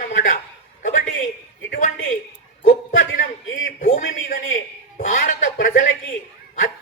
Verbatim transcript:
అన్నమాట. కాబట్టి ఇటువంటి గొప్ప దినం ఈ భూమి మీదనే భారత ప్రజలకి